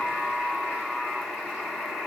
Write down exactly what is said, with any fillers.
(no speech)